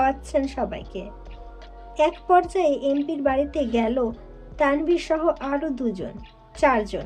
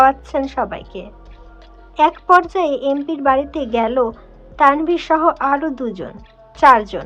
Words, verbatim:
খাওয়াচ্ছেন সবাইকে। এক পর্যায়ে এমপির বাড়িতে গেল তানভীর সহ আরও দুজন চারজন।